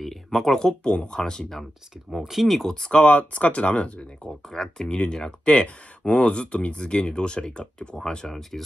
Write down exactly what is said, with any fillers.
まあこれは骨法の話になるんですけども、筋肉を使わ、使っちゃダメなんですよね。こう、グーって見るんじゃなくて、もうずっと水牛乳どうしたらいいかっていうこう話なんですけど、